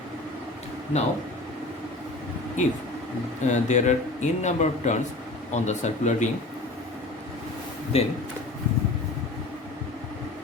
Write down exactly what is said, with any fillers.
Now, if uh, there are n number of turns on the circular ring, then